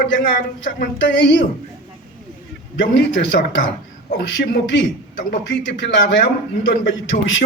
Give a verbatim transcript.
Jangan menteri you. Giống như từ sarkar. Ông Shimopi, tang bapi ti pilarem, ndon ba itu